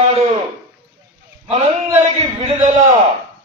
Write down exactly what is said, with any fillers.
మనందరికీ విడుదల